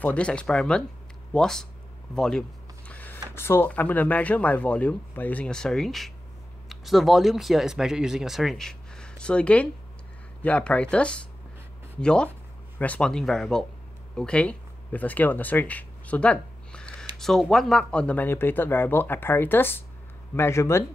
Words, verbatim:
for this experiment was volume. So I'm going to measure my volume by using a syringe. So the volume here is measured using a syringe. So again, your apparatus, your responding variable, okay, with a scale on the syringe. So done. So one mark on the manipulated variable apparatus measurement